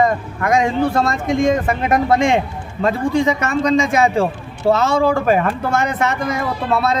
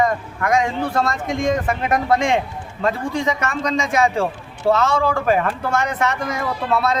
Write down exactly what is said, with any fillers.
अगर हिंदू समाज के लिए संगठन बने, मजबूती से काम करना चाहते हो तो आओ रोड पे, हम तुम्हारे साथ में, वो तुम हमारे